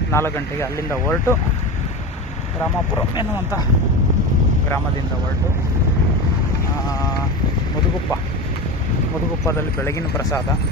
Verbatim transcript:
ನಾಲ್ಕು ಗಂಟೆಗೆ ಅಲ್ಲಿಂದ ಹೊರಟು ರಾಮಾಪುರಂ ಎನ್ನುವಂಥ ಗ್ರಾಮದಿಂದ ಹೊರಟು ಮುದುಗುಪ್ಪ ಮುದುಗುಪ್ಪದಲ್ಲಿ ಬೆಳಗಿನ ಪ್ರಸಾದ